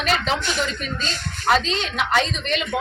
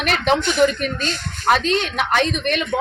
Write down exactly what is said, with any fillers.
Dump దొరికింది. అది ఐదు వేలు